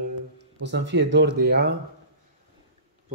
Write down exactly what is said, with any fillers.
o să-mi fie dor de ea.